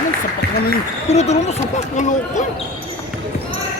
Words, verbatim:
Sapak naman yung... Turo-turo mo, sapak, maloko.